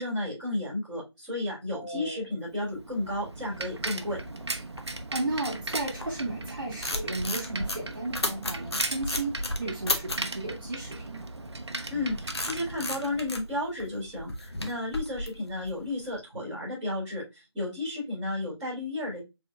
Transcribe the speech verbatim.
证呢也更严格，所以啊，有机食品的标准更高，价格也更贵。啊，那在超市买菜时，有没有什么简单的方法能分清绿色食品和有机食品？嗯，其实看包装认证标志就行。那绿色食品呢有绿色椭圆的标志，有机食品呢有带绿叶儿的